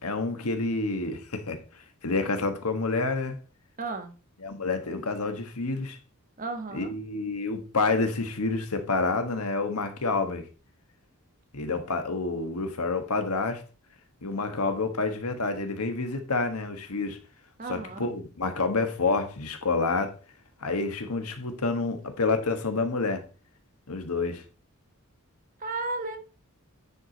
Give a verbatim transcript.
É um que ele. Ele é casado com a mulher, né? Ah, E a mulher tem um casal de filhos. aham. E o pai desses filhos separado, né? É o Mark Wahlberg. Ele é o, pa- o Will Ferrell é o padrasto. E o Mark Wahlberg é o pai de verdade. Ele vem visitar, né? Os filhos. Só que, pô, Aham. o Mark Wahlberg é forte, descolado. Aí eles ficam disputando pela atenção da mulher. Os dois.